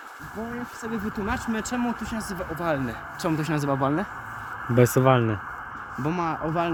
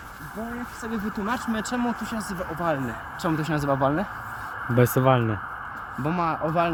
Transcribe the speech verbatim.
Bo jak sobie wytłumaczmy, czemu to się nazywa owalny. Czemu to się nazywa owalny? Bo jest owalny. Bo ma owalny